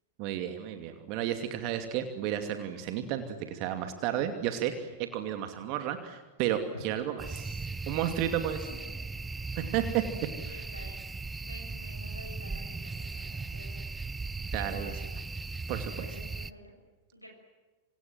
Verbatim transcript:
Muy bien, muy bien. Bueno, Jessica, ¿sabes qué? Voy a ir a hacerme mi cenita antes de que sea más tarde. Yo sé, he comido mazamorra, pero quiero algo más. Un monstruito, pues. Dale, Jessica. Por supuesto.